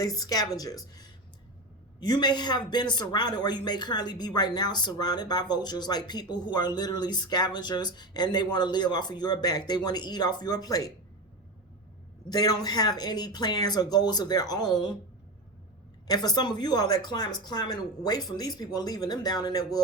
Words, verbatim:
scavengers. You may have been surrounded, or you may currently be right now surrounded by vultures, like people who are literally scavengers, and they want to live off of your back. They want to eat off your plate. They don't have any plans or goals of their own. And for some of you all, that climb is climbing away from these people and leaving them down in that wilderness.